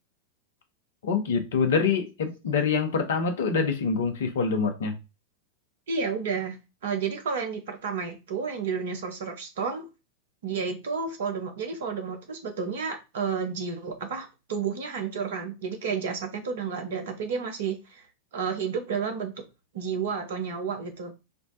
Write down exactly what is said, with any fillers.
Oh gitu, dari ep dari yang pertama tuh udah disinggung si Voldemort-nya? Iya udah, eee, jadi kalau yang di pertama itu yang judulnya Sorcerer's Stone, dia itu Voldemort jadi Voldemort itu sebetulnya, eee, jiwa apa, tubuhnya hancur kan, jadi kayak jasadnya tuh udah nggak ada, tapi dia masih, eee, hidup dalam bentuk jiwa atau nyawa gitu.